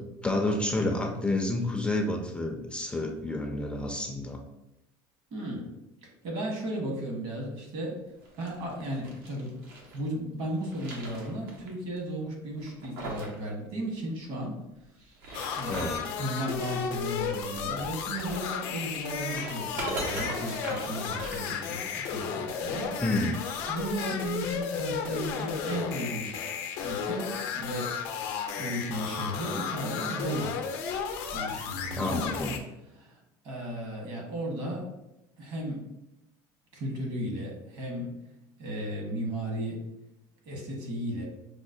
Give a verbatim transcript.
Daha doğrusu şöyle, Akdeniz'in kuzeybatısı yönleri aslında. Ya ben şöyle bakıyorum biraz işte ben a- yani tabii bu, ben bu sorunun cevabını Türkiye'de doğmuş büyümüş bir insan olarak verdiğim için şu an e, Evet. bundan bağımsız olarak yorumluyorum. Ben şimdi burada Akdeniz olaylarını yaşıyoruz mesela. Akdeniz tarafından bahsediyorum mesela. Hmm. Şimdi bu olayların e, ülkede en büyümüş ülke ve gelişmiş şehri Çanakkale Doğu Anladım. Çanakkale. Ee, Yani orada hem kültürüyle hem e, mimari estetiğiyle